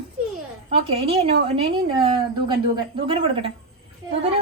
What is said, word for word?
okay ഇനി ഇനി ദൂകൻ ദൂകൻ ദൂകന് കൊടുക്കട്ടെ ദൂകന്